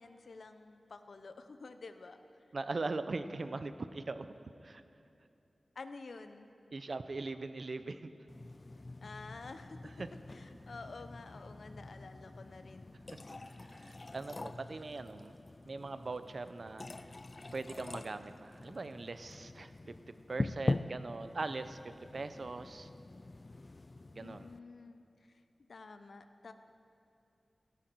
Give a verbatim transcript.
Yan silang pakulo, 'di ba? Naalala ko yung kay Manny Pacquiao. Ano yun? Yung Shopee eleven eleven. Ah. Oo nga, oo nga, naalala ko na rin. Ano po, pati may ano, may mga voucher na pwede kang magamit na. Alam ba yung less fifty percent, gano'n. Ah, less fifty pesos. Gano'n. Mm, tama. Ta